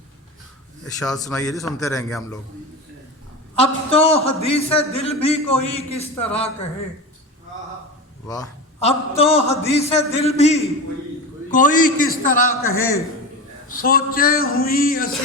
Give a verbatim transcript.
इरशाद सुनाइए जी, सुनते रहेंगे हम लोग। अब तो हदीस दिल भी कोई किस तरह कहे, वाह। अब तो हदीस दिल भी कोई किस तरह कहे, सोचे हुई